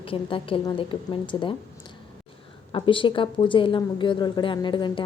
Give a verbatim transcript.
ಅಂತ ಕೆಲವೊಂದು ಎಕ್ವಿಪ್ಮೆಂಟ್ಸ್ ಇದೆ. ಅಭಿಷೇಕ ಪೂಜೆ ಎಲ್ಲ ಮುಗಿಯೋದ್ರೊಳಗಡೆ ಹನ್ನೆರಡು ಗಂಟೆ